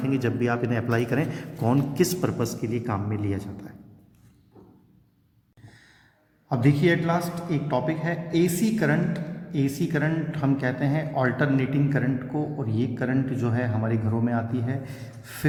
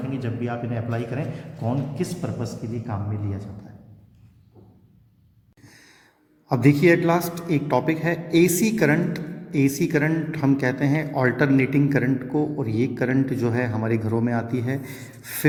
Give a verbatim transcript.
देखेंगे जब भी आप इन्हें अप्लाई करें कौन किस पर्पस के लिए काम में लिया जाता है। अब देखिए एट लास्ट एक टॉपिक है एसी करंट। एसी करंट हम कहते हैं ऑल्टरनेटिंग करंट को, और ये करंट जो है हमारे घरों में आती है